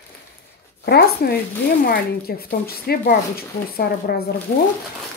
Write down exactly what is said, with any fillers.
Красную и две маленьких, в том числе бабочку Sara Bros. Gold.